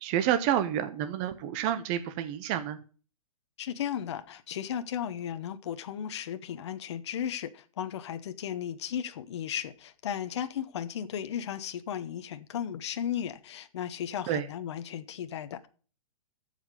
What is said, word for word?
学校教育啊，能不能补上这部分影响呢？是这样的，学校教育啊，能补充食品安全知识，帮助孩子建立基础意识，但家庭环境对日常习惯影响更深远，那学校很对，难完全替代的。